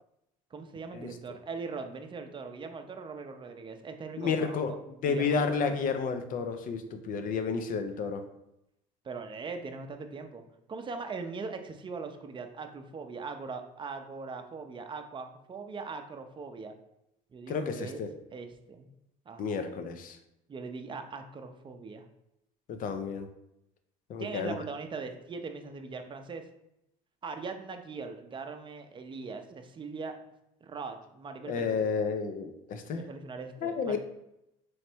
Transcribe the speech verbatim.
¿Cómo se llama el Listo. director? Eli Roth, Benicio del Toro, Guillermo del Toro, Robert Rodríguez. Este es el único Mirko, que debí Guillermo. darle a Guillermo del Toro, soy estúpido, le di a Benicio del Toro. Pero lee, tiene bastante tiempo. ¿Cómo se llama el miedo excesivo a la oscuridad? Aclufobia, agora, agorafobia, aquafobia, acrofobia. Creo que es este. Este. Ah, Miércoles. Yo le di a acrofobia. Yo también. ¿Quién es la protagonista de Siete mesas de billar francés? Ariadna Gill, Carmen Elías, Cecilia Roth, Maribel. Eh, ¿Este? Este.